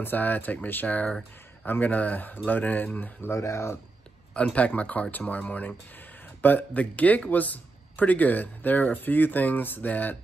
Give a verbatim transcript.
inside, take my shower. I'm gonna load in, load out, unpack my car tomorrow morning. But the gig was pretty good. There are a few things that